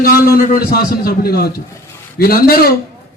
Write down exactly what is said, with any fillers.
తెలంగాణలో ఉన్నటువంటి శాసనసభ్యులు కావచ్చు, వీళ్ళందరూ